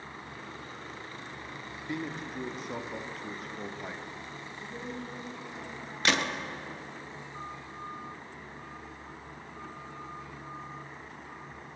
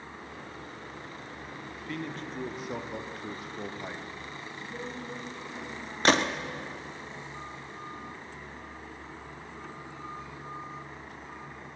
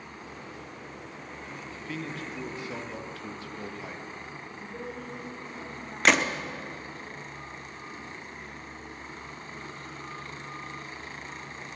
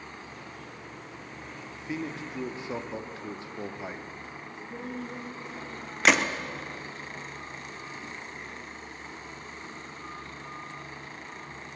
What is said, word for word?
Phoenix drew itself up to its full height.